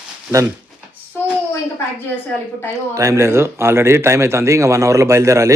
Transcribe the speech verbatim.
Done. So ఇంకా pack చేసేయాలి ఇప్పుడు, టైం టైం లేదు ఆల్రెడీ, టైం అవుతుంది ఇంకా వన్ అవర్లో బయలుదేరాలి.